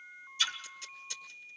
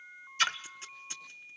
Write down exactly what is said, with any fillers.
(no speech)